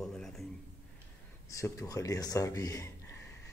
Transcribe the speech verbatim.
والله العظيم سبت وخليها صار بيه.